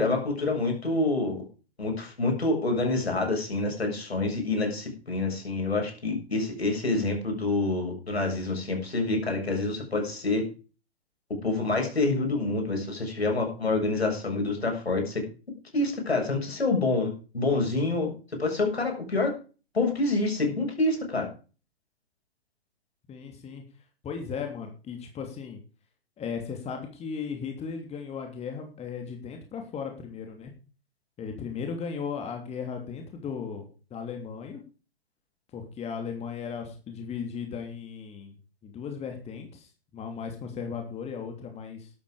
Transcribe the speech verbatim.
É uma cultura muito muito muito organizada, assim, nas tradições e na disciplina, assim. Eu acho que esse esse exemplo do do nazismo, assim, é pra você ver, cara, que às vezes você pode ser o povo mais terrível do mundo, mas se você tiver uma uma organização, uma indústria forte, você conquista, cara. Você não precisa ser o bom bonzinho, você pode ser o cara o pior povo que existe, você conquista, cara. Sim, sim. Pois é, mano. E tipo assim, você sabe que Hitler ele ganhou a guerra é, de dentro pra fora primeiro, né? Ele primeiro ganhou a guerra dentro do, da Alemanha, porque a Alemanha era dividida em, em duas vertentes, uma mais conservadora e a outra mais